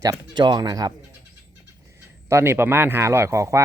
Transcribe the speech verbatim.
จับจองนะครับตอนนี้ประมาณห้าร้อยข้อความ